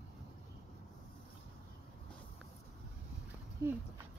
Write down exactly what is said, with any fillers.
Hmm.